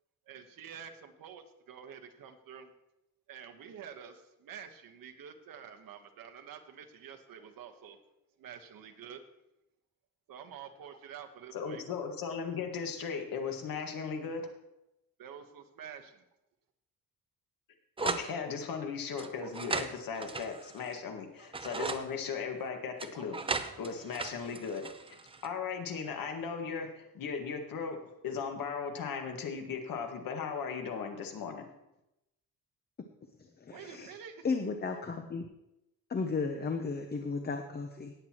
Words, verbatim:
and she asked some poets to go ahead and come through. And we had a smashingly good time, Mama Donna. Not to mention yesterday was also smashingly good. So I'm all portioned out for this So, week. so, so let me get this straight. It was smashingly good. There was some smashing. Okay, I just want to be sure because you emphasized that smashingly. So I just want to make sure everybody got the clue. It was smashingly good. All right, Tina. I know your your your throat is on borrowed time until you get coffee. But how are you doing this morning? Wait a minute. Even without coffee, I'm good. I'm good. Even without coffee.